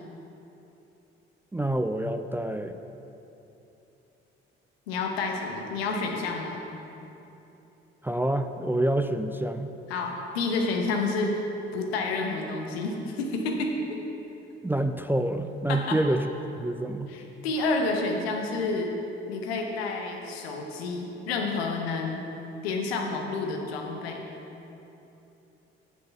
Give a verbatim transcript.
那我要带你要带什么？你要选项吗？好啊，我要选项。好，第一个选项是不带任何东西。烂透了。那第二个选项是什么？第二个选项是你可以带手机，任何能连上网络的装备。